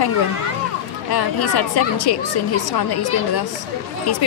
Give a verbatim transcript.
Penguin. Uh, he's had seven chicks in his time that he's been with us. He's been